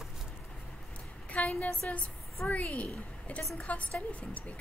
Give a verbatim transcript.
Kindness is free. It doesn't cost anything to be